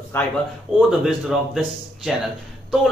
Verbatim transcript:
subscriber or the visitor of this channel.